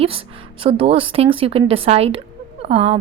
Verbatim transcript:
So those things you can decide uh,